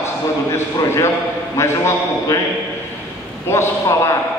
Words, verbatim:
participando desse projeto, mas eu acompanho. Posso falar